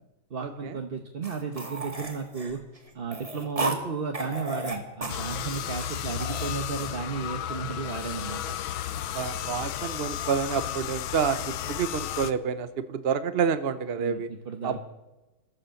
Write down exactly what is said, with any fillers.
Okay. Workman కొనిపించుకొని అదే దగ్గర దగ్గర నాకు ఆహ్, డిప్లొమా వరకు దాన్నే వాడాను. ఆ క్యాసెట్‌ని క్యాసెట్లు అరిగిపోయినా సరే దాన్ని ఏరుకొని మరీ వాడాననమాట. అబ్బా! వాక్‌మన్ కొనుక్కోవాలని అప్పుడు ఇంకా ఇప్పటికి కొనుక్కోలేకపోయాను. అసలు ఇప్పుడు దొరకట్లేదనుకుంట కదా! ఇ అవి. ఇప్పుడు దొర అప్